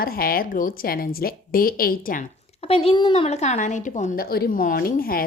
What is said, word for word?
Hair growth ചാലഞ്ചിലെ day eight ആണ്. അപ്പം ഇന്ന് നമ്മൾ കാണാനായിട്ട് പോകുന്നത് ഒരു മോർണിംഗ് ഹെയർ